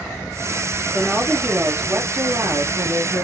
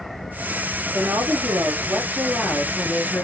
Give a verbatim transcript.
Then all the heroes wept aloud when they heard